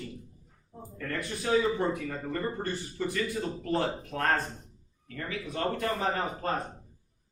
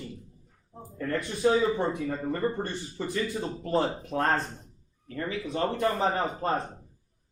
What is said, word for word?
an extracellular protein that the liver produces, puts into the blood, plasma. You hear me? Because all we're talking about now is plasma.